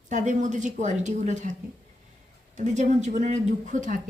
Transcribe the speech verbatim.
তাদের মধ্যে যে কোয়ালিটিগুলো থাকে, তাদের যেমন জীবনে অনেক দুঃখ থাকে,